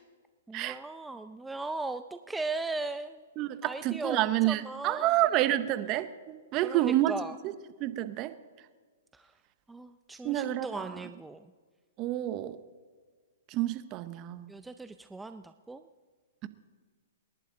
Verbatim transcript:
뭐야, 뭐야, 어떡해. 그 딱 아이디어 듣고 나면은 아 없잖아. 막 이럴 텐데. 왜 그걸 못 그러니까. 맞추지 싶을 텐데. 아, 생각을 중식도 해봐. 아니고. 오, 중식도 아니야. 여자들이 좋아한다고?